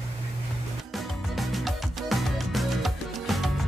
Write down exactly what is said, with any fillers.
(no speech)